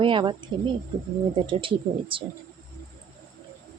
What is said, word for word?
হয়ে আবার থেমে একটু ওয়েদারটা ঠিক হয়েছে।